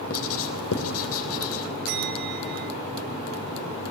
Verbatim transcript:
(no speech)